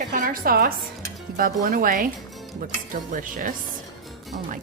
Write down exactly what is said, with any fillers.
Check on our sauce, bubbling away. Looks delicious. Oh my